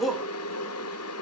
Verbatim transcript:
Bu